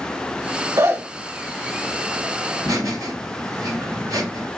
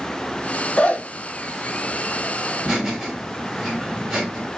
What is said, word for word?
(no speech)